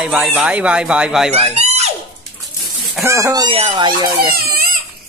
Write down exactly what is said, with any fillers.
भाई भाई भाई भाई भाई भाई हो गया भाई हो गया।